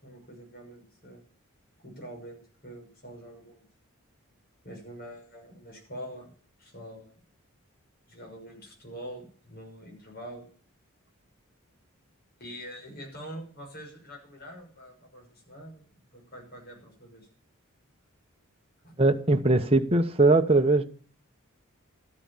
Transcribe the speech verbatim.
É uma coisa que realmente, culturalmente, que o pessoal joga muito. Mesmo na, na escola, o pessoal jogava muito futebol no intervalo. E então, vocês já combinaram para, para a próxima semana? Qual, qual é a próxima vez? Em princípio, será outra vez